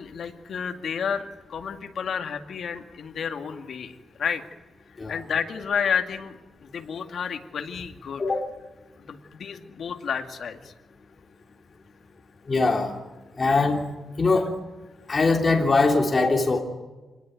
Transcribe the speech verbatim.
like uh, they are common people are happy and in their own way, right? Yeah. And that is why I think they both are equally good. The, these both lifestyles. Yeah, and you know, I guess that why society is so